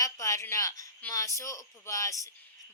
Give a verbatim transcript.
पारणा, मासो उपवास,